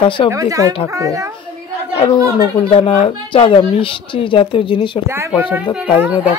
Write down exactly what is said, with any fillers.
সাতটা অবধি খায় ঠাকুরের। আর নকুলদানা যা যা মিষ্টি জাতীয় জিনিস ওর খুব পছন্দ, তাই জন্য